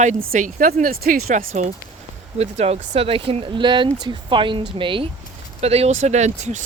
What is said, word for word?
hide and seek, nothing that's too stressful with the dogs, so they can learn to find me, but they also learn to